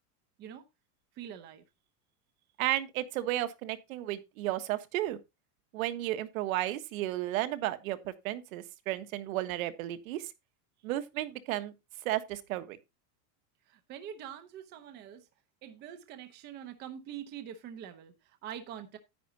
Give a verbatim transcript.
you know, feel alive. And it's a way of connecting with yourself too. When you improvise, you learn about your preferences, strengths, and vulnerabilities. Movement becomes self discovery. When you dance with someone else, it builds connection on a completely different level. Eye contact,